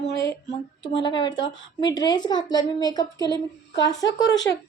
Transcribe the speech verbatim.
त्यामुळे मग तुम्हाला काय वाटतं, मी ड्रेस घातला, मी मेकअप केले, मी कसं करू शकते